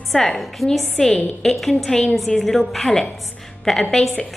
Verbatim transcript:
So, can you see it contains these little pellets that are basically